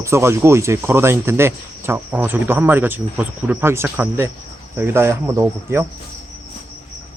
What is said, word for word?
없어가지고 이제 걸어 다닐 텐데, 자, 어, 저기도 한 마리가 지금 벌써 굴을 파기 시작하는데, 자, 여기다 한번 넣어 볼게요.